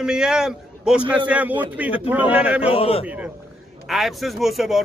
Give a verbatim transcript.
ham boshqasi ham o'tmaydi, pullar ham yo'q bo'lmaydi. Aybsiz bo'lsa bor